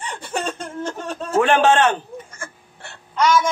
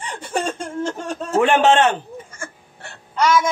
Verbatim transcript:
Pulang barang.